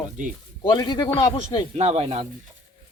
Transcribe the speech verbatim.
জি, কোয়ালিটিতে কোনো আপোষ নেই? না ভাই না,